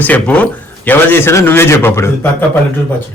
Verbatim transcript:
చెప్పు ఎవరు చేసినా నువ్వే చెప్పు. అప్పుడు పక్క పల్లెటూరు పచ్చడి